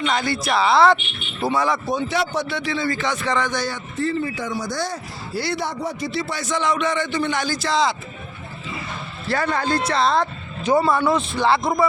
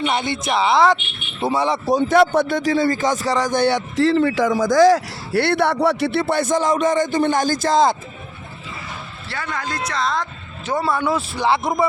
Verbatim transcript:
नालीच्या आत तुम्हाला कोणत्या पद्धतीने विकास करायचा आहे या तीन मीटरमध्ये हेही दाखवा. किती पैसा लावणार आहे तुम्ही नालीच्या आत. या नालीच्या आत जो माणूस लाख रुपये